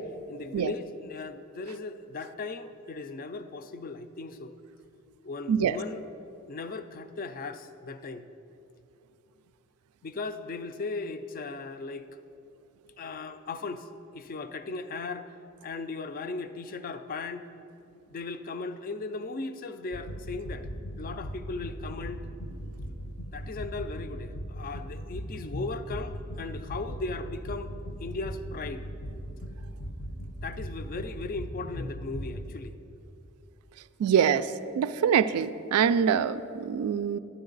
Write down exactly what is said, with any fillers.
In the village, Yes. uh, there is a that time it is never possible. I think so. One Yes. woman never cut the hairs that time because they will say it's uh, like uh, offense if you are cutting a hair and you are wearing a t-shirt or pant. They will comment in the, in the movie itself. They are saying that a lot of people will comment. That is and all very good. Uh, the- it is overcome and how they are become India's pride. That is ve- very very important in that movie actually. Yes, definitely. And uh, mm,